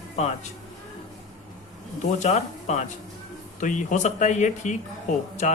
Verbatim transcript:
पाँच, दो चार पाँच। तो ये हो सकता है ये ठीक हो, चार